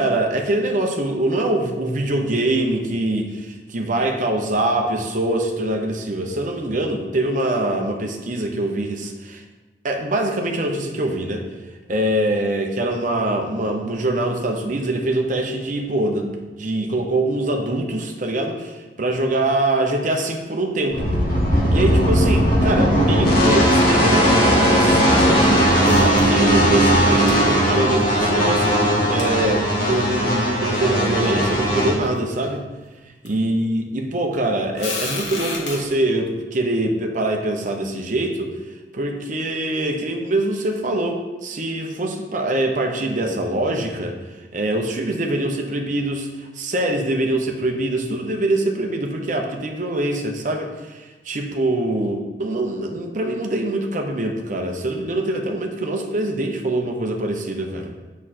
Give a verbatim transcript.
Cara, é aquele negócio, não é o, o videogame que, que vai causar a pessoa se tornar agressiva. Se eu não me engano, teve uma, uma pesquisa que eu vi, é, basicamente a notícia que eu vi, né? É, que era uma, uma, um jornal dos Estados Unidos, ele fez um teste de, pô, de, colocou alguns adultos, tá ligado? Pra jogar G T A cinco por um tempo. E aí, tipo assim, cara, ninguém nada, sabe? E, e pô, cara, é, é muito bom você querer preparar e pensar desse jeito, porque, que mesmo você falou, se fosse é, partir dessa lógica, é, os filmes deveriam ser proibidos, séries deveriam ser proibidas, tudo deveria ser proibido, porque, ah, porque tem violência, sabe? Tipo, não, pra mim não tem muito cabimento, cara. Se eu não me engano, teve até um momento que o nosso presidente falou uma coisa parecida, cara.